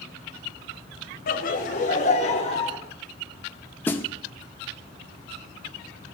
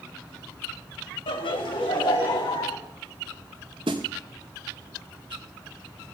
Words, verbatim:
(no speech)